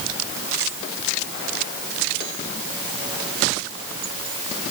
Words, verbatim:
(no speech)